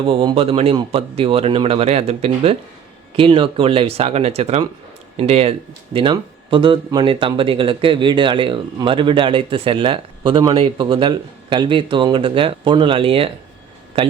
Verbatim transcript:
ஒம்பது மணி முப்பத்தி ஒரு நிமிடம் வரை. அதன் பின்பு கீழ்நோக்கி உள்ள விசாக நட்சத்திரம். இன்றைய தினம் புது மனை தம்பதிகளுக்கு வீடு அழை மறுவீடு அழைத்து செல்ல, புதுமனை புகுதல், கல்வி துவங்குங்க, பூணூல் அழிய,